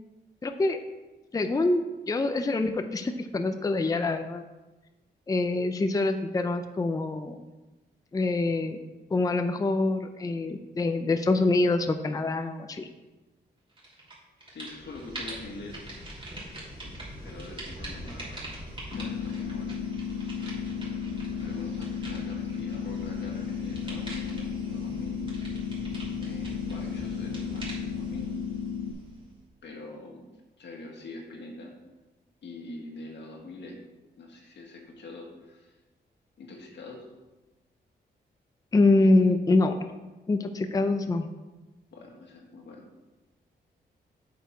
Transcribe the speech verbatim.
Creo que, según yo, es el único artista que conozco de ella, la verdad. Eh, sí suelo escuchar más como, eh, como a lo mejor eh, de, de Estados Unidos o Canadá o así. Sí, yo por lo que tengo en inglés, pero de vez en cuando pero Charlie García es Spinetta y de los dos mil, no sé si has escuchado Intoxicados. Mm, no, intoxicados no. Bueno, esa es muy buena.